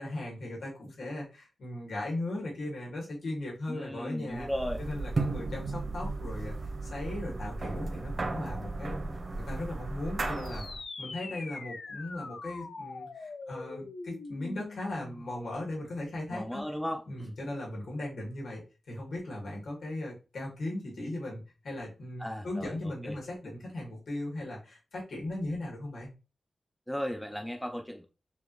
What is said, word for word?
hàng thì người ta cũng sẽ, ừm, gãi ngứa này kia nè, nó sẽ chuyên nghiệp hơn là ngồi ở Ừm, đúng nhà. rồi. Cho nên là cái người chăm sóc tóc rồi, à, sấy rồi tạo kiểu thì nó cũng là một cái người ta rất là mong muốn. Cho nên là mình thấy đây là một cũng là một cái, ừm, ờ, cái miếng đất khá là màu mỡ để mình có thể khai thác Màu đó. mỡ, đúng không? Ừm, cho nên là mình cũng đang định như vậy. Thì hông biết là bạn có cái, ơ, cao kiến gì chỉ cho mình, hay là, ừm, À, hướng rồi, dẫn cho ô mình để kê. mà xác định khách hàng mục tiêu hay là phát triển nó như thế nào được hông bạn? Rồi, vậy là nghe qua câu chuyện